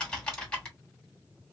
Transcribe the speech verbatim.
(no speech)